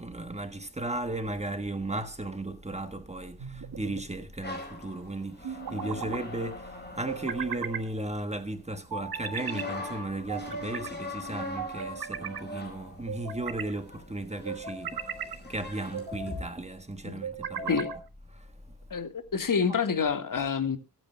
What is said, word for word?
una magistrale, magari un master o un dottorato poi di ricerca nel futuro, quindi mi piacerebbe anche vivermi la, la vita scuola accademica, insomma, negli altri paesi, che si sa anche essere un pochino migliore delle opportunità che, ci, che abbiamo qui in Italia, sinceramente Sì, parlando. eh, sì, in pratica ehm,